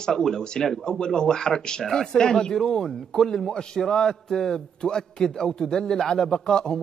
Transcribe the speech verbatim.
أولى وسيناريو أول وهو حرك الشارع. كيف سيغادرون؟ كل المؤشرات تؤكد أو تدلل على بقائهم